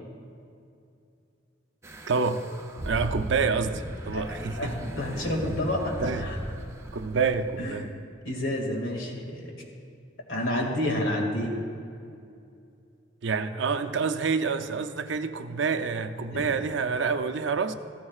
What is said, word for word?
طبق يعني كوباية قصدي طبق. شرب طبق. كوباية كوباية. ازازة ماشي. هنعديها هنعديها. يعني اه انت قصدك هي دي قصدك هي دي كوباية كوباية ليها رقبة وليها راس.